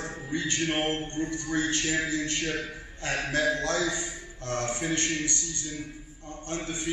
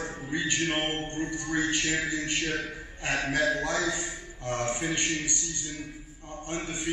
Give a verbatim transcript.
Regional Group three Championship at MetLife, uh, finishing the season uh, undefeated.